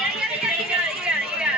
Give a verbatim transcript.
You got it, you got it, you got it, you got it.